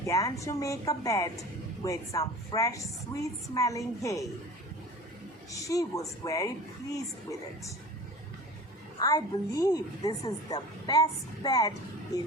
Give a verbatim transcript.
began to make a bed with some fresh, sweet-smelling hay. She was very pleased with it. I believe this is the best bed in